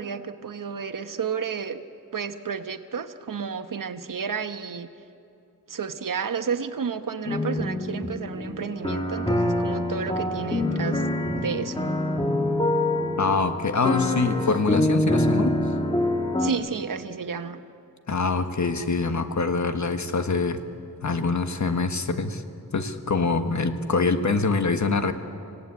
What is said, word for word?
que he podido ver es sobre, pues, proyectos como financiera y social, o sea, así como cuando una persona quiere empezar un emprendimiento, entonces como todo lo que tiene detrás de eso. Ah, ok. Ah, sí, formulación, si no estoy mal. Sí, sí, así se llama. Ah, ok, sí, ya me acuerdo de haberla visto hace algunos semestres. Pues como el, cogí el pensum y lo hice una